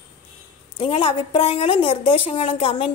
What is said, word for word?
നിങ്ങളുടെ അഭിപ്രായങ്ങളും നിർദ്ദേശങ്ങളും കമൻറ്റ്